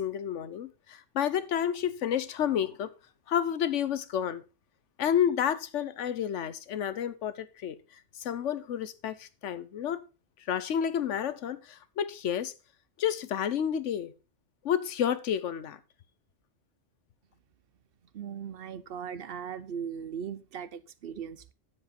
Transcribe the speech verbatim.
single morning. By the time she finished her makeup, half of the day was gone. And that's when I realized another important trait, someone who respects time, not rushing like a marathon, but yes, just valuing the day. What's your take on that? Oh my god, I've lived that experience